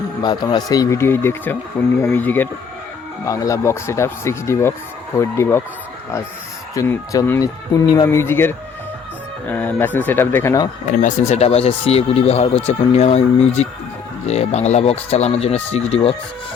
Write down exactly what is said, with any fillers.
বা তোমরা সেই ভিডিওই দেখছো পূর্ণিমা মিউজিকের Bangla box set up six D box four D box. আর পূর্ণিমা মিউজিকের মেশিন সেট আপ দেখে নাও। এর মেশিন সেট আপ আছে সি এ কুড়ি ব্যবহার করছে পূর্ণিমা মিউজিক, যে বাংলা বক্স চালানোর জন্য সিক্স ডি বক্স।